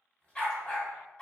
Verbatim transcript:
(no speech)